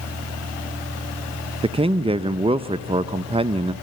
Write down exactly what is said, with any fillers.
The king gave him Wilfred for a companion,